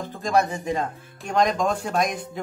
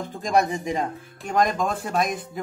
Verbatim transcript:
दोस्तों के पास भेज देना कि हमारे बहुत से भाई इस